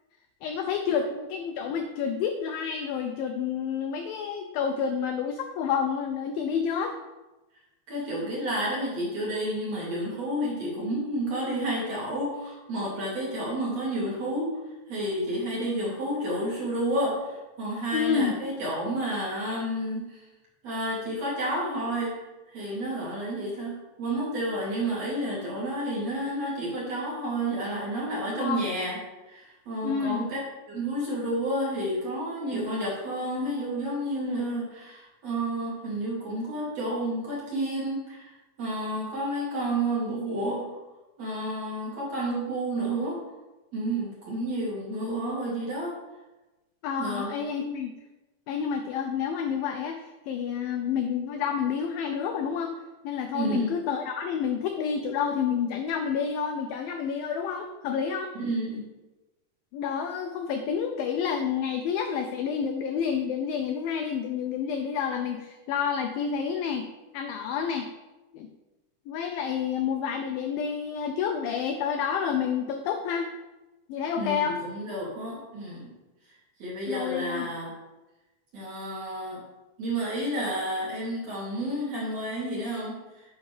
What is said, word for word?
Em có thấy trượt cái chỗ mà trượt zip line rồi trượt mấy cái cầu trượt mà đủ sắc cầu vồng nữa, chị đi chưa? Cái chỗ cái la đó thì chị chưa đi, nhưng mà vườn thú thì chị cũng có đi hai chỗ. Một là cái chỗ mà có vườn thú thì chị hay đi vườn thú chỗ Sulu á, còn hai ừ. là cái chỗ mà um, uh, chỉ có chó thôi thì nó gọi là gì thôi quên mất tiêu rồi, nhưng mà ý là chỗ đó thì nó nó chỉ có chó thôi, là nó là ở trong nhà. Ờ, ừ. Còn cái vườn thú Sulu thì có nhiều con vật hơn, ví dụ giống như là uh, hình như cũng có trồn, có chim, uh, có mấy con bụa, uh, có con cu nữa, ừ, cũng nhiều ngựa rồi gì đó. Ờ, ờ. Ê, ê, ê, nhưng mà chị ơi, nếu mà như vậy á thì mình do mình đi hai đứa mà đúng không, nên là thôi ừ. mình cứ tới đó đi, mình thích đi chỗ đâu thì mình dẫn nhau mình đi thôi, mình chở nhau mình đi thôi, đúng không? Hợp lý không? Ừ. Đó, không phải tính kỹ là ngày thứ nhất là sẽ đi những điểm gì, điểm gì, ngày thứ hai đi những điểm gì. Bây giờ là mình lo là chi phí này, ăn ở này, với lại một vài địa điểm đi trước để tới đó rồi mình tự túc ha. Chị thấy ok ừ, không? Cũng được đó. Ừ. Thì bây giờ rồi là uh, nhưng mà ý là em còn muốn tham quan gì đó không?